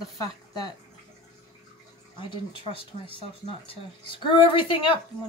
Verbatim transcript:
the fact that I didn't trust myself not to screw everything up when